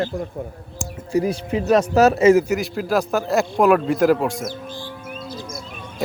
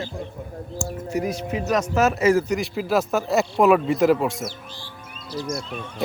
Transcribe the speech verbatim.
তিরিশ ফিট রাস্তার এই যে তিরিশ ফিট রাস্তার এক পলট ভিতরে পড়ছে।